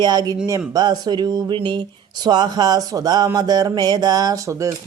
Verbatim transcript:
യാഗിന്യംബാസ്വരൂപിണി സ്വാഹ സ്വദാമധർമേദ